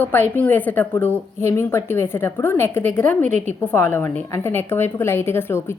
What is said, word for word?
Piping వేసేటప్పుడు hemming పట్టి వేసేటప్పుడు నెక్ దగ్గర మీరు ఈ టిప్ ఫాలో అవ్వండి. అంటే నెక్ వైపుకి లైట్గా స్లోప్